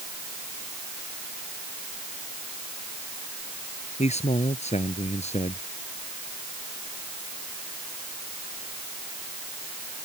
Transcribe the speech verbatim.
He smiled sadly and said,